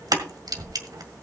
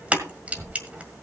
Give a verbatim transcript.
(no speech)